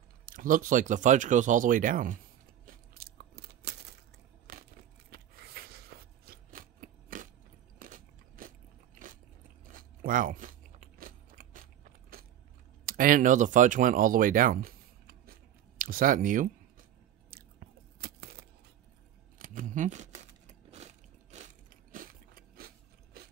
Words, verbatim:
Looks like the fudge goes all the way down. Wow. I didn't know the fudge went all the way down. Is that new? Mm-hmm.